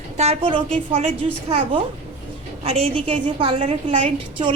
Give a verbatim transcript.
তারপর ওকে ফলের জুস খাওয়াবো। আর এইদিকে যে পার্লারের ক্লায়েন্ট চলে